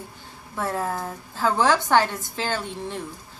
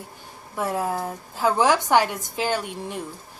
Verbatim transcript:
but uh, her website is fairly new.